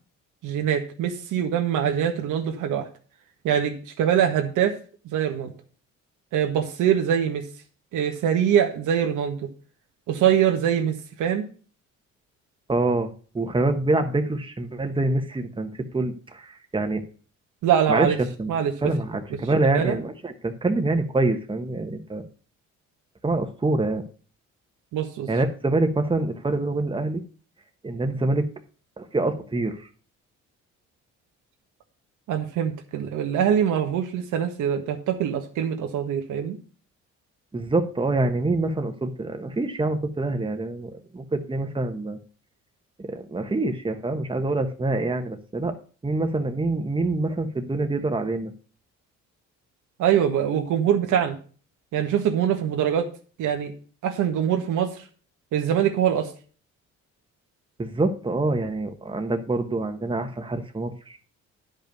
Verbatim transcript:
جينات ميسي وجمع جينات رونالدو في حاجه واحده. يعني شيكابالا هداف زي رونالدو، آه، بصير زي ميسي، آه، سريع زي رونالدو، قصير زي ميسي، فاهم؟ اه وخلي بالك بيلعب برجله الشمال زي ميسي، انت نسيت تقول يعني. لا لا معلش يا معلش اسطى، معلش بس اتكلم عن شيكابالا يعني الشمال. ماشي، انت تتكلم يعني كويس فاهم يعني، انت طبعا اسطوره يعني. بص يعني بص. نادي الزمالك مثلا الفرق بينه وبين الاهلي ان نادي الزمالك فيه اساطير. انا فهمتك، ال- الاهلي ما فيهوش لسه ناس تتقي الأس- كلمه اساطير، فاهمني؟ بالظبط اه، يعني مين مثلا اسطوره الاهلي؟ مفيش يعني اسطوره الاهلي يعني. ممكن تلاقي مثلا، مفيش يعني فاهم، مش عايز اقول اسماء يعني، بس لا مين مثلا، مين مين مثلا في الدنيا دي يقدر علينا. ايوه بقى، والجمهور بتاعنا، يعني شفت جمهورنا في المدرجات، يعني احسن جمهور في مصر الزمالك هو الاصل. بالظبط اه، يعني عندك برضو عندنا احسن حارس في مصر.